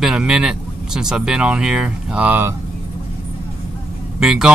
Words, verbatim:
Been a minute since I've been on here. Uh, been gone.